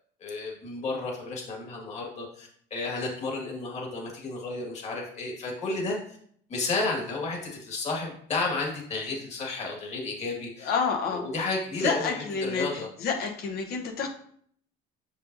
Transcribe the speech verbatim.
آآ من برّه، فبلاش نعملها النهارده، آآ هنتمرّن إيه النهارده، ما تيجي نغيّر مش عارف إيه، فكل ده مثال عن اللي هو حتّة إن الصاحب دعم عندي تغيير صحّي أو تغيير إيجابي، آه، آه، ودي حاجة جديدة برضه في زقّك حتّة لإن الرياضة. زقّك إنّك أنت تاخ